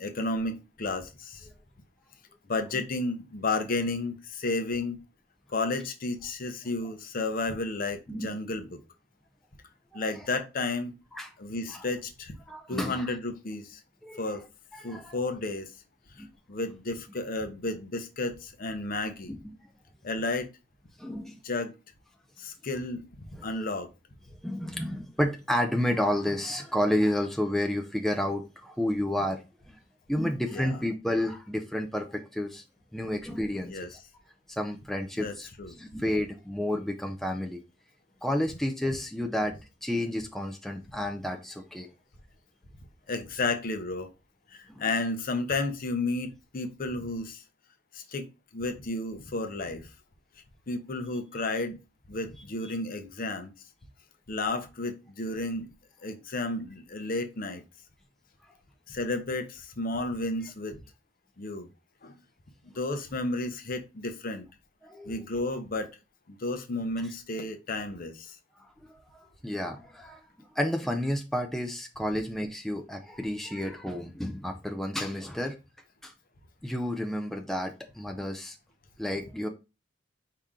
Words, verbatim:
economic classes. Budgeting, bargaining, saving. College teaches you survival like Jungle Book. Like that time, we stretched two hundred rupees for f- four days with, dif- uh, with biscuits and Maggie. A light chugged, skill unlocked. But admit all this, college is also where you figure out who you are. You meet different Yeah, people, different perspectives, new experiences. yes, Some that's friendships true. fade, more become family. College teaches you that change is constant and that's okay. Exactly, bro. And sometimes you meet people who s- stick with you for life. People who cried with during exams, laughed with during exam late nights, celebrate small wins with you. Those memories hit different. We grow, but those moments stay timeless. Yeah. And the funniest part is college makes you appreciate home. After one semester, you remember that mothers like you